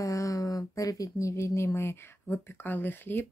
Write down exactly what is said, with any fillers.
перед дні війни ми випікали хліб